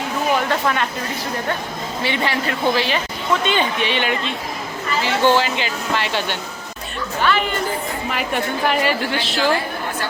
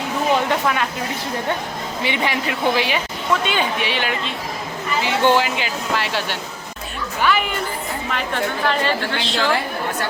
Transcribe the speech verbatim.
do all the fun activities together. मेरी बहन फिर खो गई है, होती रहती है ये लड़की. We'll go and get my cousin. Guys, my cousins are here. This is Show.